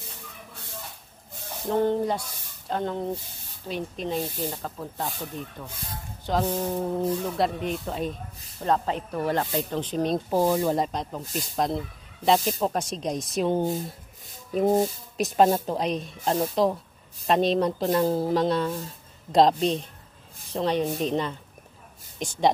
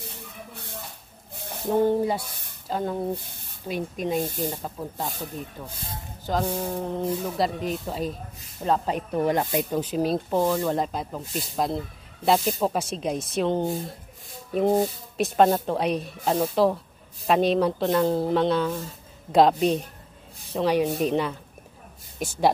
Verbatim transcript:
Nung last, anong twenty nineteen, nakapunta ako dito. So, ang lugar dito ay wala pa ito. Wala pa itong swimming pool, wala pa itong fish pond. Dati po kasi guys, yung, yung fish pond na to ay, ano to, taniman to ng mga gabi. So, ngayon di na. Isda